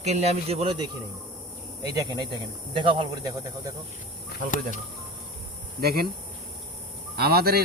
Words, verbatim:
কিনলে আমি জীবনে দেখি নাই। এই দেখেন, এই দেখেন, দেখো ভালো করে, দেখো দেখো দেখো ভালো করে দেখো, দেখেন আমাদের